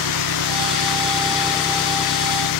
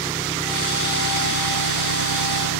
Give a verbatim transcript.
(no speech)